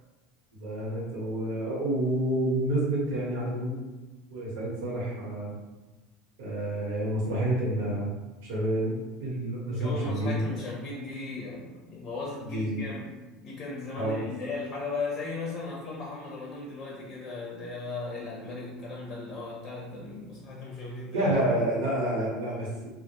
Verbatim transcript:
ده و- وبمناسبة يعني عدو وسعيد صالح، آه، آه، مسرحية المشاغبين، شغل مسرحية المشاغبين المشاغبين دي بوظت جيل دي. كامل. دي كانت زمان اه اللي هي الحاجة بقى زي مثلا أفلام محمد رمضان دلوقتي كده، اللي هي بقى الأجنبي والكلام ده اللي هو بتاعت مسرحية المشاغبين لا ده. لا لا لا لا لا لا لا بس